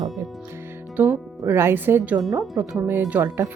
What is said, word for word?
হবে। তো রাইসের জন্য প্রথমে জলটা